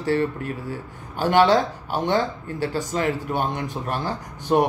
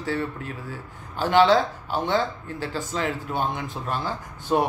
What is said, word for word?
தேவைப்படுகிறது. அதனால் அவங்க இந்த டெஸ்ட்லாம் எடுத்துகிட்டு வாங்கன்னு சொல்கிறாங்க. ஸோ